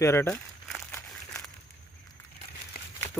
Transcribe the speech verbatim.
পেয়ারাটা। তো